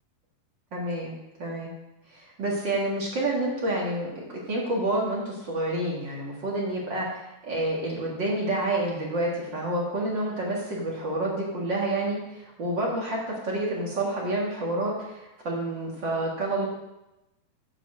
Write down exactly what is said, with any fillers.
تمام، تمام. بس يعني المشكلة إن أنتم يعني اتنين كبار وأنتم الصغيّرين، يعني المفروض إن يبقى آآ اللي قدّامي ده عاقل دلوقتي، فهو كون إن هو متمسِّك بالحوارات دي كلّها يعني، وبرضه حتى في طريقة المصالحة بيعمل حوارات، فالم فكان ال